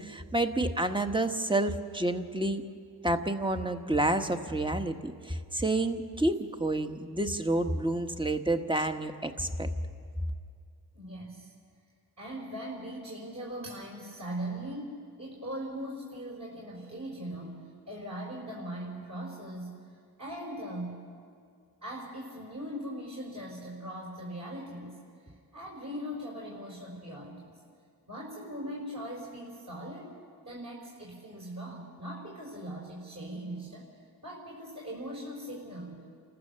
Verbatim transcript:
might be another self gently tapping on a glass of reality, saying, keep going, this road blooms later than you expect. Yes. And when we change our minds suddenly, it almost feels like an update, you know, arriving the mind process and uh, as if new information just across the realities and reroute our emotional priorities. Once a moment choice feels solid, the next it feels wrong, not because the logic changed, but because the emotional signal